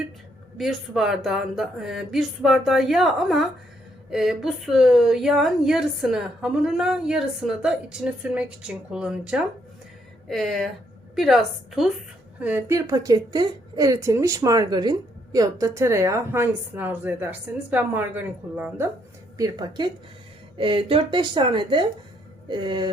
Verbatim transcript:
bir su bardağında bir su bardağı yağ ama bu su, yağın yarısını hamuruna, yarısını da içine sürmek için kullanacağım. Biraz tuz, bir pakette eritilmiş margarin ya da tereyağı, hangisini arzu ederseniz. Ben margarin kullandım. Bir paket. dört beş tane de